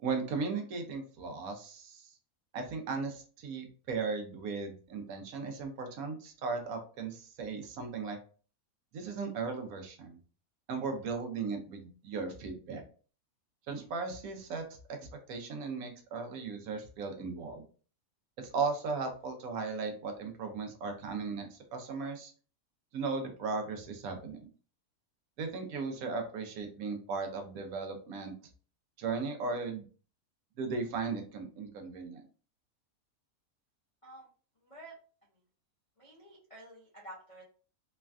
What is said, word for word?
When communicating flaws, I think honesty paired with intention is important. Startup can say something like, "This is an early version, and we're building it with your feedback." Transparency sets expectation and makes early users feel involved. It's also helpful to highlight what improvements are coming next to customers to know the progress is happening. Do you think users appreciate being part of development journey or do they find it con- inconvenient? Um, mer- I mean, Many early adopters